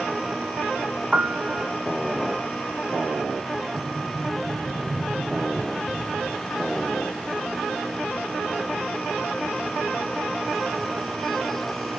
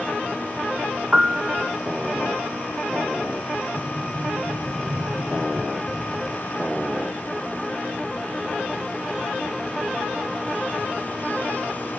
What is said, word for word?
(no speech)